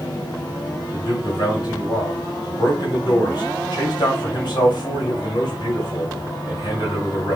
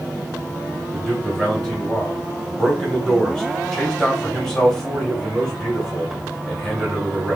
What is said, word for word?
The Duke of Valentinois broke in the doors, chased out for himself forty of the most beautiful, and handed over the rest.